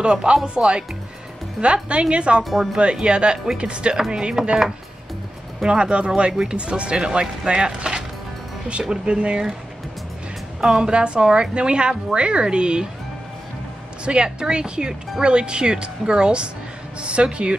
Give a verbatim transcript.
up. I was like, that thing is awkward, but yeah, that we could still, I mean, even though we don't have the other leg, we can still stand it like that. Wish it would have been there. Um, but that's alright. Then we have Rarity. So we got three cute, really cute girls. So cute.